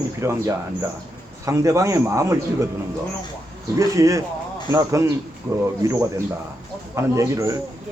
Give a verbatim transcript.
필요한 게 아니라 상대방의 마음을 읽어주는 것, 그것이 그나큰 그 위로가 된다 하는 얘기를